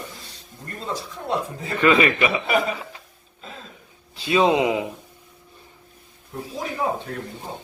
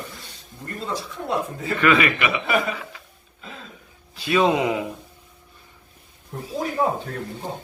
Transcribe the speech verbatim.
우리보다 착한 것 같은데? 그러니까 귀여워. 그 꼬리가 되게 뭔가